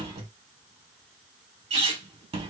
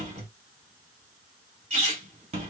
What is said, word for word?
(no speech)